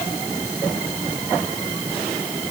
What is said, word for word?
(no speech)